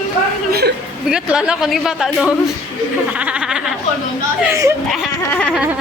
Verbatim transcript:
Bigat lala ko ni bata no.